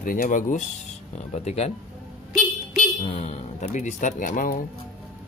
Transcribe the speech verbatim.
baterainya bagus, nah, perhatikan. Hmm, tapi di start nggak mau.